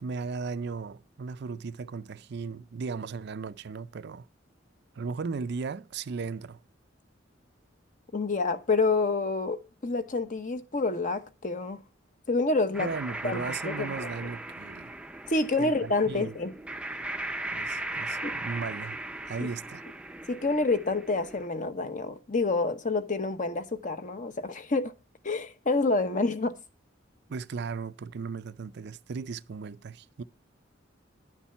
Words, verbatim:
me haga daño una frutita con tajín, digamos en la noche, ¿no? Pero a lo mejor en el día sí le entro. Ya, pero pues, la chantilly es puro lácteo. Según yo, los lácteos Bueno, pero también. hace menos daño que el, Sí, que un que el irritante, tajín. sí. Es, es, vaya, ahí está. Sí que un irritante hace menos daño. Digo, solo tiene un buen de azúcar, ¿no? O sea, pero eso es lo de menos. Pues claro, porque no me da tanta gastritis como el tajín.